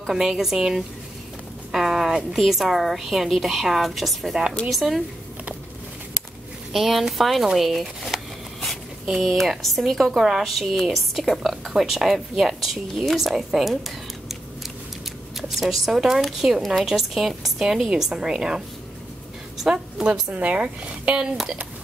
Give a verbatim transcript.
a magazine. Uh, these are handy to have just for that reason. And finally, a Sumiko Gurashi sticker book, which I've yet to use, I think, because they're so darn cute and I just can't stand to use them right now. So that lives in there. And